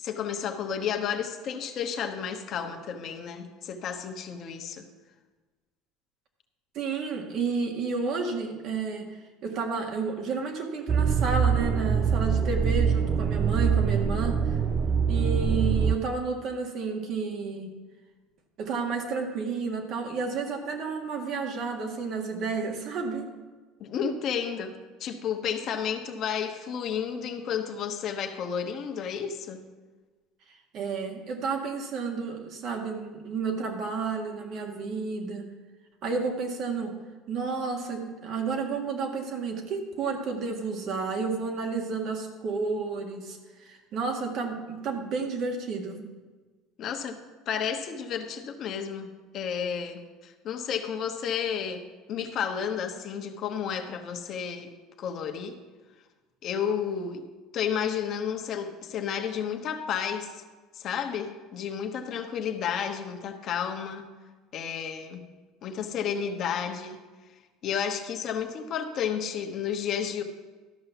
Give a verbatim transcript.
Você começou a colorir agora, isso tem te deixado mais calma também, né? Você tá sentindo isso? Sim, e, e hoje é, eu tava. Eu, geralmente eu pinto na sala, né? Na sala de T V, junto com a minha mãe, com a minha irmã. E eu tava notando assim que eu tava mais tranquila e tal. E às vezes até dá uma viajada assim nas ideias, sabe? Entendo. Tipo, o pensamento vai fluindo enquanto você vai colorindo, é isso? É, eu tava pensando, sabe, no meu trabalho, na minha vida. Aí eu vou pensando, nossa, agora eu vou mudar o pensamento. Que cor que eu devo usar? Eu vou analisando as cores. Nossa, tá, tá bem divertido. Nossa, parece divertido mesmo. É, não sei, com você me falando assim de como é pra você colorir, eu tô imaginando um cel- cenário de muita paz, sabe? De muita tranquilidade, muita calma, é, muita serenidade. E eu acho que isso é muito importante nos dias de